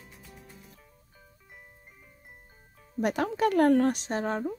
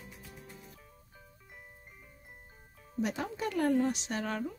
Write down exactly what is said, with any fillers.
በጣም ቀላል ነው አሰራሩ